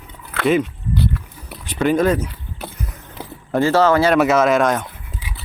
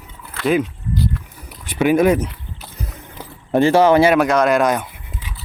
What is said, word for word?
Game. Sprint ulit. Nandito ako, kunyari magkakarera kayo.